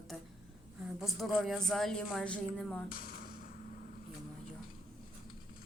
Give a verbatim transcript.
Бо здоров'я взагалі майже і нема.